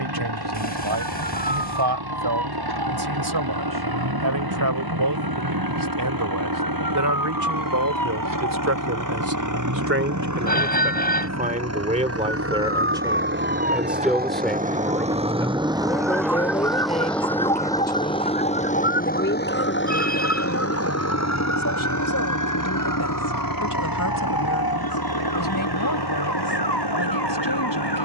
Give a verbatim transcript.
big changes in his life. He had thought, felt, and seen so much, having traveled both in the east and the west, that on reaching Bald Hills it struck him as strange and unexpected to find the way of life there unchanged, and still the same to every hotel.